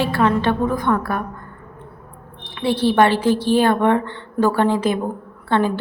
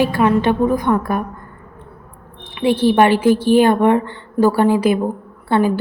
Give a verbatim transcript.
কানটা পুরো ফাঁকা, দেখি বাড়িতে গিয়ে আবার দোকানে দেব কানের